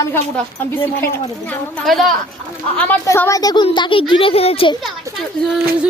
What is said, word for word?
আমি খাবো না, আমি বিস্কিট খাই না। সবাই দেখুন তাকে ঘিরে ফেলেছে।